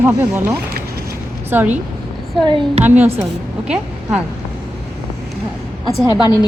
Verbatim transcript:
হবে বলো sorry sorry আমিও সরি ওকে হ্যাঁ আচ্ছা হ্যাঁ বানিয়ে